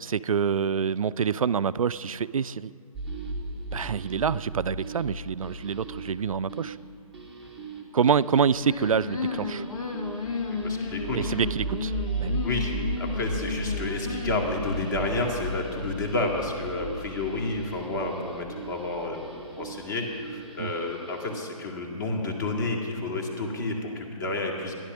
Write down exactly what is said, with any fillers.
C'est que mon téléphone dans ma poche, si je fais: «Hey Siri», bah, il est là, j'ai pas d'Alexa, mais je l'ai dans je l'ai l'autre, je l'ai lui dans ma poche. Comment comment il sait que là, je le déclenche? Parce qu'il écoute. Et c'est bien qu'il écoute. Bah oui. Oui, après c'est juste que est-ce qu'il garde les données derrière? C'est là tout le débat parce qu'a priori, enfin moi pour m'être pour avoir, heu, renseigné, Mmh. heu, en fait c'est que le nombre de données qu'il faudrait stocker pour que derrière il puisse